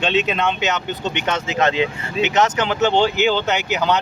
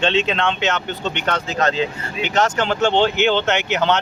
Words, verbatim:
गली के नाम पे आप इसको विकास दिखा दिए। विकास का मतलब वो ये होता है कि हमारे